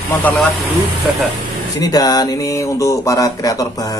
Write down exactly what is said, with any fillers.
motor lewat dulu sini. Dan ini untuk para kreator baru